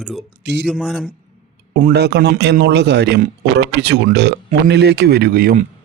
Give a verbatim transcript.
ഒരു തീരുമാനം ഉണ്ടാക്കണം എന്നുള്ള കാര്യം ഉറപ്പിച്ചുകൊണ്ട് മുന്നിലേക്ക് വരികയും